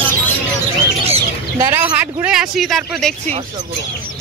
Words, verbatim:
দাঁড়াও হাট ঘুরে আসি তারপর দেখছি।